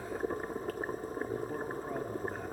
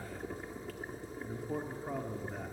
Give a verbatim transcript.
important problem with that.